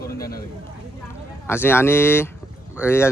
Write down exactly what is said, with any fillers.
करून देणार आहे असे. आणि